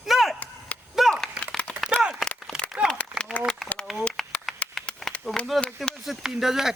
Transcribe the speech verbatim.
Nine. Go. Done. Go. Oh, hello. তো বন্ধুরা দেখতে পাচ্ছেন তিনটা